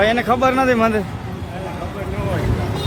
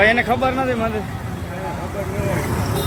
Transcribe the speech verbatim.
એને ખબર નથી મને.